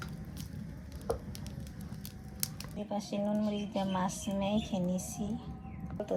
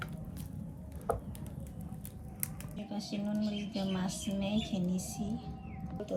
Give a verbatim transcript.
এপাশে নুন মরিচ দিয়ে মাছ মেখে নিছি। তো